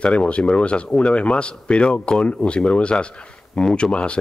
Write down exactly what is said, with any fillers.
Estaremos los sinvergüenzas una vez más, pero con un sinvergüenzas mucho más